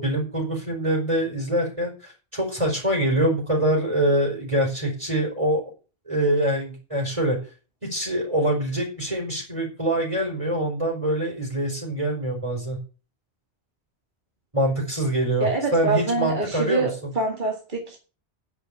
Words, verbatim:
bilim kurgu filmlerinde izlerken çok saçma geliyor. Bu kadar e, gerçekçi o e, yani, yani şöyle hiç olabilecek bir şeymiş gibi kulağa gelmiyor. Ondan böyle izleyesim gelmiyor bazen. Mantıksız Ya geliyor. evet Sen hiç bazen mantık arıyor aşırı musun? fantastik